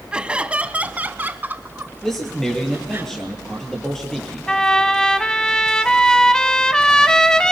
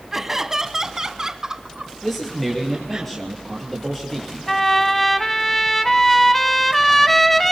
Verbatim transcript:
This is merely an advance shown on the Bolsheviki.